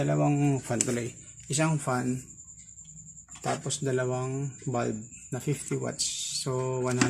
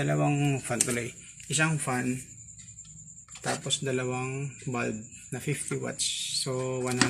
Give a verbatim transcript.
Dalawang fan tuloy. Isang fan, tapos dalawang bulb na fifty watts. So, one hundred